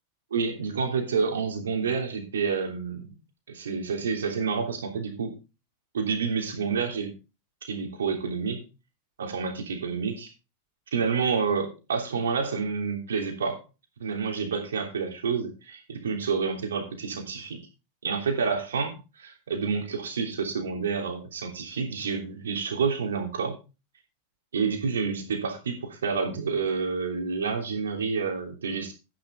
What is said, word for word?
Oui, du coup, en fait, heu, en secondaire, j'étais, hem, c'est c'est assez c'est assez marrant parce qu'en fait, du coup, au début de mes secondaires, j'ai pris des cours économie, informatique économique. Finalement, heu, à ce moment-là, ça me plaisait pas. Finalement, j'ai bâclé un peu la chose et du coup, je me suis orienté vers le côté scientifique et en fait, à la fin, heu, de mon cursus secondaire, heu, scientifique, j'ai je suis rechangé encore et du coup, je j'étais parti pour faire de l'ingénierie, heu, de gestion.